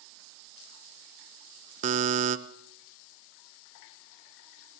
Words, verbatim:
(no speech)